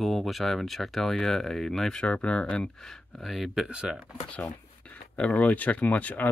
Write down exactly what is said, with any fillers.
tool, which I haven't checked out yet, a knife sharpener, and a bit set. So I haven't really checked much out